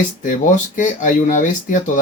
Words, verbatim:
este bosque hay una bestia toda